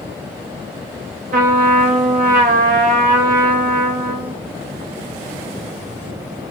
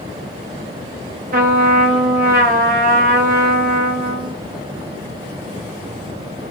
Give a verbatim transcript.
(no speech)